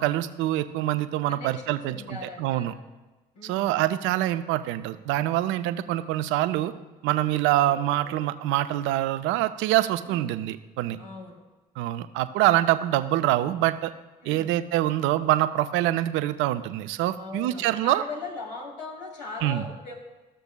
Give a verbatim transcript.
కలుస్తూ ఎక్కువ మందితో మన పరిచయాలు పెంచుకుంటే కలుస్తుంటారంటారు. అవును. సో, హ్మ్. అది చాలా ఇంపార్టెంట్. దానివలన ఏంటంటే కొన్ని కొన్ని సార్లు మనం ఇలా మాటలు మ మాటల ద్వారా చేయాల్సొస్తుంటుంది కొన్ని. అవును. అవును. అప్పుడు అలాంటప్పుడు డబ్బులు రావు. బట్ హ్మ్. ఏదైతే ఉందో మన ప్రొఫైల్ అనేది పెరుగుతా ఉంటుంది. సో, అవునవును. ఫ్యూచర్‌లో దానివల్ల లాంగ్ టర్మ్‌లో చాలా హ్మ్. ఉపయోగం